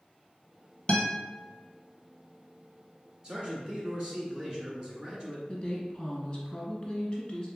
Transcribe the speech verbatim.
Sergeant Theodore C. Glazier was a graduate. The date palm was probably introduced